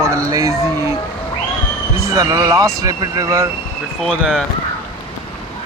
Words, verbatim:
the lazy. This is the last rapid river before the